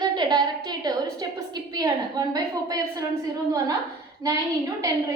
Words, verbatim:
Direct ആയിട്ട് ഒരു step skip ചെയ്യാണ്. One by four pi epsilon zero എന്ന് പറഞ്ഞാൽ നയൻ ഇൻറ്റു ടെൻ